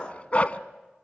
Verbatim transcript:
(no speech)